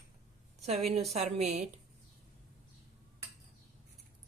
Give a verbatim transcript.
चवीनुसार मीठ,